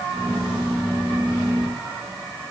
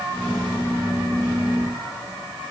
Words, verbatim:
(no speech)